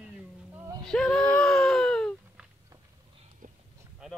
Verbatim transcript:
Shut up!